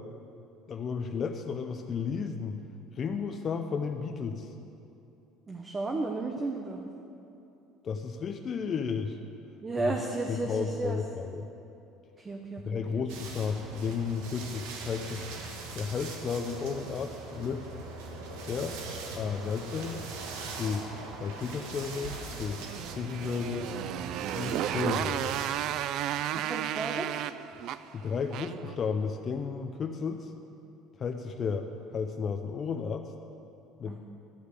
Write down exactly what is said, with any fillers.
Darüber habe ich letztens noch etwas gelesen. Ringo Starr von den Beatles. Ach, schau an, dann nehme ich den wieder. Das ist richtig. Yes, yes, yes, yes, yes. Okay, okay, okay. Drei Großbuchstaben, den künstlichen Zeitschrift. Der Halsnasen-Ohrenarzt mit der A. Salzsäure, die Salzsäure, die Zwischensäure, die drei Großbuchstaben des gängigen Kürzels teilt sich der Hals-Nasen-Ohrenarzt mit